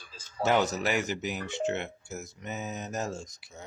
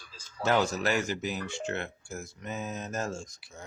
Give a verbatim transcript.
That was a laser beam strip, cause man, that looks crazy.